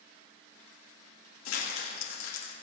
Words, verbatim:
(no speech)